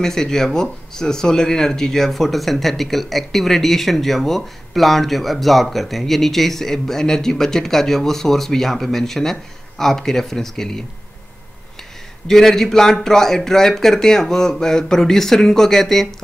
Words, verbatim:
में से जो है वो सोलर एनर्जी जो है फोटोसिंथेटिकल एक्टिव रेडिएशन जो है वो प्लांट जो है एब्जॉर्ब करते हैं। ये नीचे इस एनर्जी बजट का जो है वो सोर्स भी यहाँ पे मेंशन है आपके रेफरेंस के लिए। जो एनर्जी प्लांट ट्रैप करते हैं वो प्रोड्यूसर उनको कहते हैं